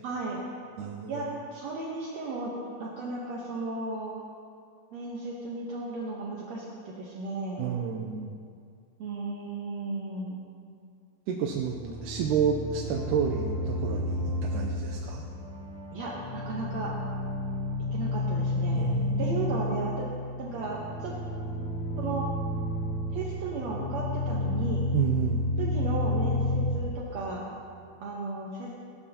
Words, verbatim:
はい。いや、それにしても、なかなかその、面接に通るのが難しくてですうね。ん。うーん。結構その志望した通りのところに行った感じですか？いや、なかなかいけなかったですね。っていうのはね、わた、なんか、ちょっと、その、テストには受かってたのに、うん。次の面接とか、あの、せ